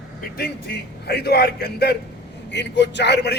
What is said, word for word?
meeting थी हरिद्वार के अंदर, इनको चार मणि